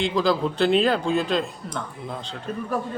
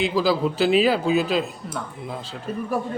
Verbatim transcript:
কি কোথাও ঘুরতে নিয়ে যায় পুজোতে? না না, সেটা দুর্গা পুজো